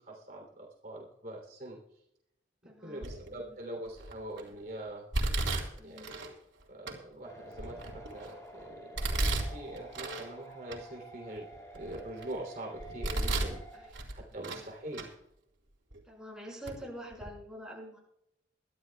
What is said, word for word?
خاصة عند الأطفال كبار السن، كله تمام. بسبب تلوث الهواء والمياه يعني. فالواحد إذا ما انتبهنا في يعني في مرحلة يصير فيها الرجوع صعب كتير جدًا حتى مستحيل. تمام، يعني يسيطر الواحد على الوضع قبل ما